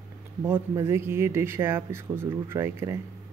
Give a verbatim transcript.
बहुत मज़े की ये डिश है, आप इसको ज़रूर ट्राई करें।